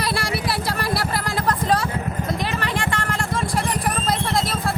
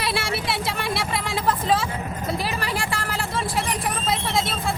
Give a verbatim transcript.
आम्ही त्यांच्या म्हणण्याप्रमाणे बसलो, पण दीड महिन्यात आम्हाला दोनशे दोनशे रुपये सुद्धा दिवसात